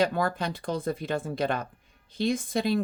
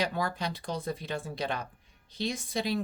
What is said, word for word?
Get more pentacles if he doesn't get up. He's sitting